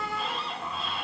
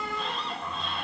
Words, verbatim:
(no speech)